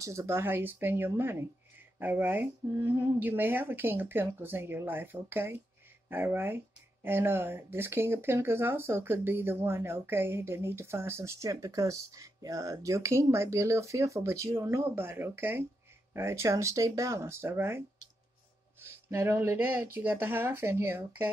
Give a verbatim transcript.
It's about how you spend your money. All right. Mm-hmm. You may have a King of Pentacles in your life. Okay. All right. And uh, this King of Pentacles also could be the one, okay, that need to find some strength, because uh, your king might be a little fearful, but you don't know about it, okay? All right, trying to stay balanced, all right? Not only that, you got the Hierophant here, okay?